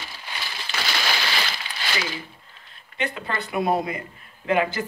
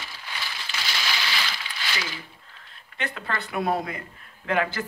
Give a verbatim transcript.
This is the personal moment that I've just